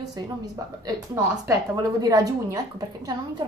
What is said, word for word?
Se non mi sbaglio, eh, no aspetta, volevo dire a giugno, ecco perché, cioè non mi torna